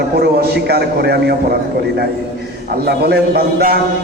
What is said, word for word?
তারপরে অস্বীকার করে আমি অপরাধ করি নাই। আল্লাহ বলেন বান্দা